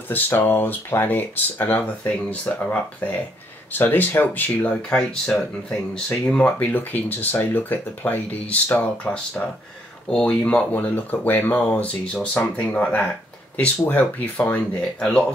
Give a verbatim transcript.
the stars, planets and other things that are up there. So this helps you locate certain things. So you might be looking to say look at the Pleiades star cluster, or you might want to look at where Mars is or something like that. This will help you find it. A lot of